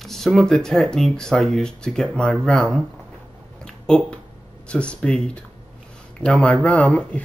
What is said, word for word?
some of the techniques I used to get my RAM up to speed. Now my RAM, if